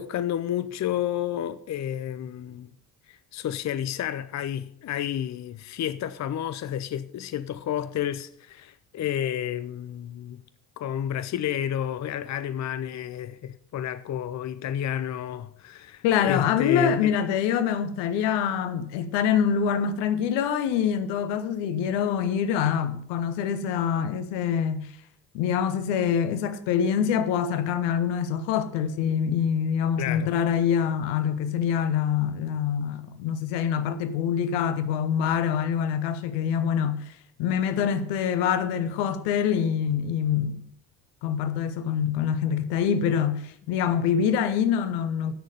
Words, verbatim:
buscando mucho eh, socializar ahí. Hay fiestas famosas de cier- ciertos hostels eh, con brasileros, a- alemanes, polacos, italianos. Claro, a mí me, Este, mira, te digo, me gustaría estar en un lugar más tranquilo y en todo caso, si quiero ir a conocer esa, ese, digamos, ese, esa experiencia, puedo acercarme a alguno de esos hostels y, y, digamos, claro. entrar ahí a, a lo que sería la, la- no sé si hay una parte pública, tipo un bar o algo a la calle que digas, bueno, me meto en este bar del hostel y, y comparto eso con, con la gente que está ahí, pero digamos, vivir ahí no, no, no,